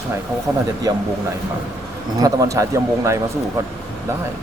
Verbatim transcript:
ใช่เขาเขาน่าจะเตรียมวงในมาถ้าตะวันฉายเตรียมวงในมาสู้ก็ได้